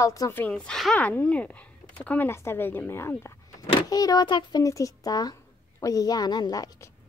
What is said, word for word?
allt som finns här nu. Så kommer nästa video med det andra. Hej då, tack för att ni tittade. Och ge gärna en like.